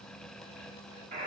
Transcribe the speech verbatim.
(no speech)